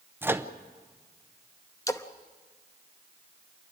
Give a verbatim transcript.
(no speech)